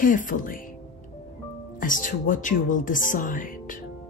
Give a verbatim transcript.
carefully as to what you will decide.